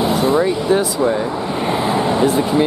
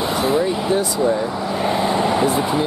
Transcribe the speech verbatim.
So right this way is the community.